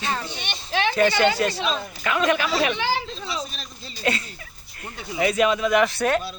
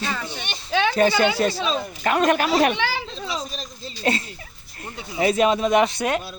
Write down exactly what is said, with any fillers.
শেষ শেষ শেষ কামড় খেল কামড় খেল এই যে আমাদের মাঝে আসছে